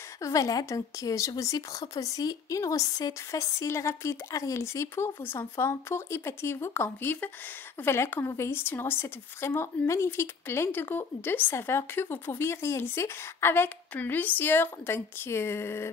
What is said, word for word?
Voilà, donc euh, je vous ai proposé une recette facile, rapide à réaliser pour vos enfants, pour épater vos convives. Voilà, comme vous voyez, c'est une recette vraiment magnifique, pleine de goût, de saveurs que vous pouvez réaliser avec plusieurs donc, euh,